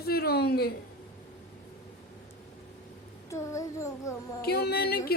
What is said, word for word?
कैसे रहोगे? क्यों मैंने